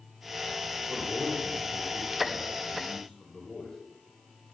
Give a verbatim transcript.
For voice, it is the use of the voice.